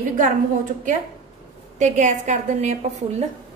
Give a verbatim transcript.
भी गर्म हो चुके ते गैस कर दिंने आपां फुल